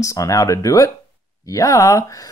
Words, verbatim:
on how to do it? Yeah.